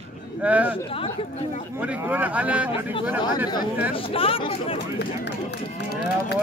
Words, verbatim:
Äh, und ich würde alle, und ich würde alle bitten. Jawohl.